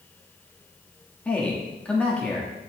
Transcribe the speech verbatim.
Hey, come back here.